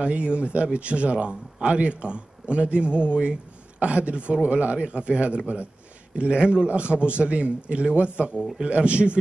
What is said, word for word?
هي بمثابة شجرة عريقة، ونديم هو أحد الفروع العريقة في هذا البلد. اللي عمله الأخ أبو سليم، اللي وثقوا الأرشيف